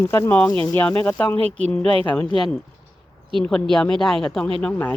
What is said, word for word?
ก็มองอย่างเดียวแม่ก็ต้องให้กินด้วยค่ะเพื่อนๆกินคนเดียวไม่ได้ค่ะต้องให้น้องหมา